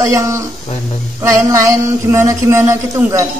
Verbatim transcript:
yang lain-lain gimana-gimana gitu enggak.